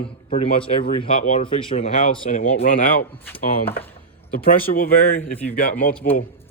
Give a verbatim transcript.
pretty much every hot water fixture in the house and it won't run out. Um, the pressure will vary if you've got multiple